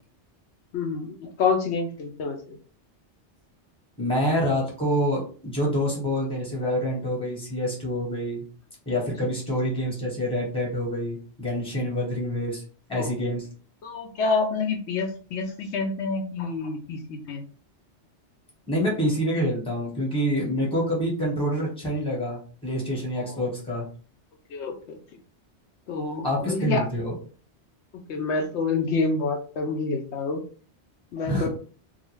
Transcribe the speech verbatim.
हम्म, कौन सी गेम खेलते हो वैसे? मैं रात को जो दोस्त बोलते हैं, जैसे वैलोरेंट हो गई, सी एस टू हो गई, या फिर अच्छा कभी अच्छा। स्टोरी गेम्स जैसे रेड डेड हो गई, गेंशिन वदरिंग वेव्स, तो ऐसी गेम्स। तो क्या आप मतलब कि पी एस पी एस पे खेलते हैं कि पी सी पे? नहीं, मैं पीसी पे खेलता हूँ क्योंकि मेरे को कभी कंट्रोलर अच्छा नहीं लगा, प्ले स्टेशन या एक्सबॉक्स का। Okay okay okay. तो आप किस पे मतलब कि खेलते हो? ओके, मैं तो गेम बहुत कम खेलता हूँ। मैं तो